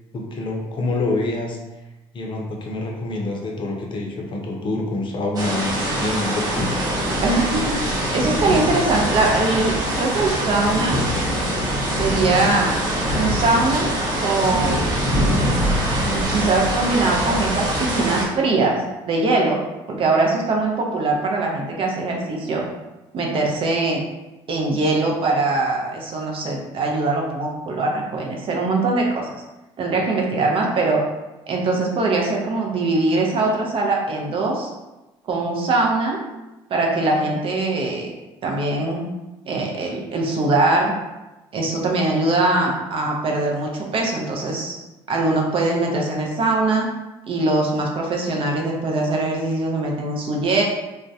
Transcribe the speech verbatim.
tú que lo, cómo lo veas y de pronto qué me recomiendas de todo lo que te he dicho, de pronto un tour con sauna, piscina, ¿qué opinas? Eso estaría interesante. La, el, creo que el sauna sería un sauna con, quizás combinado con esas piscinas frías de hielo, porque ahora eso está muy popular para la gente que hace ejercicio, meterse en hielo para, eso no sé, ayuda a los músculos a rejuvenecer, un montón de cosas. Tendría que investigar más, pero entonces podría ser como dividir esa otra sala en dos, con un sauna, para que la gente eh, también, eh, el, el sudar, eso también ayuda a, a perder mucho peso. Entonces, algunos pueden meterse en el sauna y los más profesionales, después de hacer ejercicio, se meten en su jet